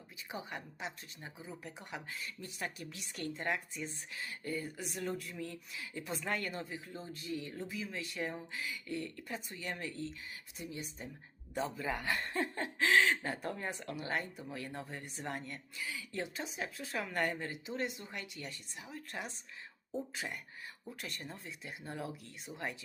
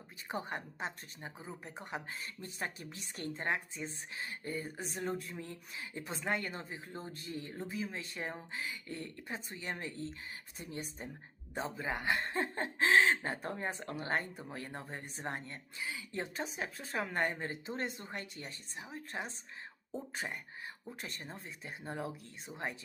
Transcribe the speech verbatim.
robić. Kocham patrzeć na grupę, kocham mieć takie bliskie interakcje z, z ludźmi, poznaję nowych ludzi, lubimy się i, i pracujemy i w tym jestem dobra. Natomiast online to moje nowe wyzwanie. I od czasu jak przyszłam na emeryturę, słuchajcie, ja się cały czas uczę. Uczę się nowych technologii, słuchajcie.